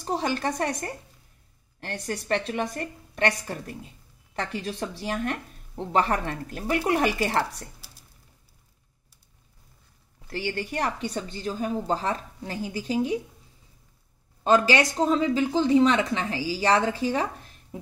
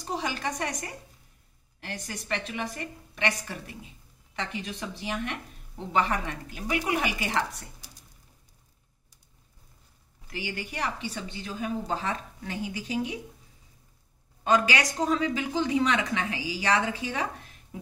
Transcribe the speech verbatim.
उसको हल्का सा ऐसे ऐसे स्पैचुला से प्रेस कर देंगे ताकि जो सब्जियां हैं वो बाहर ना निकले, बिल्कुल हल्के हाथ से। तो ये देखिए आपकी सब्जी जो है वो बाहर नहीं दिखेंगी। और गैस को हमें बिल्कुल धीमा रखना है, ये याद रखिएगा,